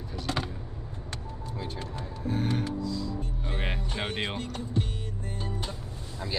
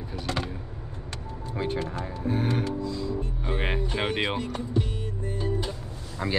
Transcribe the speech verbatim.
because of you. We turn higher. Okay, no deal.